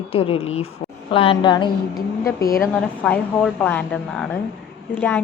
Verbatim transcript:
ഒരു leaf plant ആണ്. ഇതിൻ്റെ പേരെന്ന് പറഞ്ഞാൽ ഫൈവ് ഹോൾ പ്ലാന്റ് എന്നാണ്. ഇതിൽ